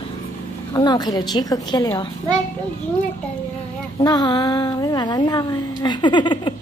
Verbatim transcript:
nó khi được chí cực kia liền. Nó hả, với bà lắm đâu.